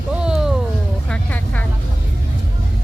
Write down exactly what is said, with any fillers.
โอ้คักคักคัก